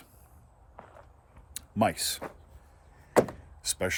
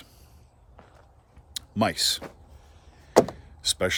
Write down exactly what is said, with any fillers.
mice, especially